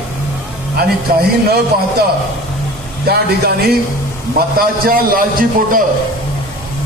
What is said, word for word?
आणि काही न पाहता त्या ठिकाणी मताच्या लालचीपोटी